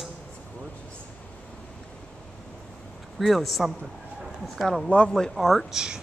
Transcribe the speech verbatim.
It's gorgeous. Really something. It's got a lovely arch.